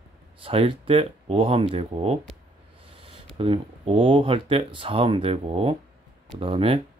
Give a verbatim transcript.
사일 때 오 하면 되고, 그 다음에 오 할 때 사 하면 되고, 그 다음에